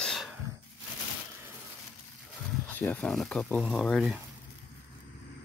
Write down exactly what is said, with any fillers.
See, I found a couple already.